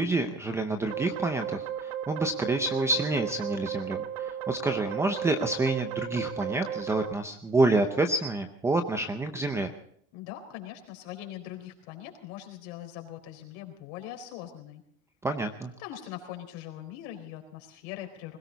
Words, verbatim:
люди жили на других планетах, мы бы, скорее всего, сильнее ценили Землю. Вот скажи, может ли освоение других планет сделать нас более ответственными по отношению к Земле? Да, конечно, освоение других планет может сделать заботу о Земле более осознанной. Понятно. Потому что на фоне чужого мира ее атмосфера и природа